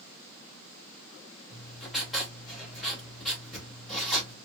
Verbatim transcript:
(no speech)